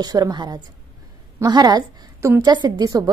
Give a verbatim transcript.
महाराज महाराज तुमच्या सिद्धीसोबत